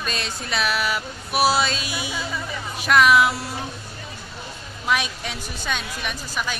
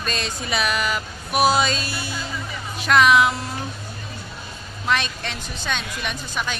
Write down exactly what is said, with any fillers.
Sila Koy, Sham, Mike, and Susan. Sila ang sasakay